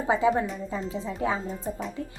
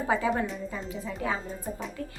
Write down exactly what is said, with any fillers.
चपात्या बनवणार आहेत आमच्यासाठी, आम्रच चपाती.